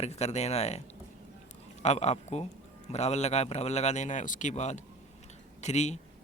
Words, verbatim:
वर्ग कर देना है। अब आपको बराबर लगा बराबर लगा देना है। उसके बाद थ्री